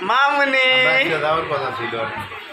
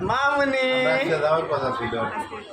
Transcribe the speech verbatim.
মামনি